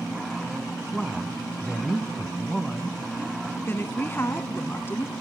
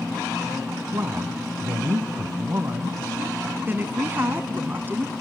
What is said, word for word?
Wow, Jenny, put more on. Then if we had, we're not going to